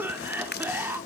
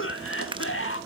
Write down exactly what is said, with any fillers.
(no speech)